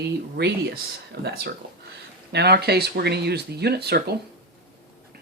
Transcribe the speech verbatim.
the radius of that circle. Now in our case, we're going to use the unit circle,